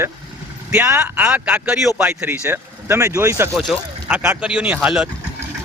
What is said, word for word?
ત્યાં આ કાંકરીઓ પાથરી છે. તમે જોઈ શકો છો આ કાંકરીઓની હાલત.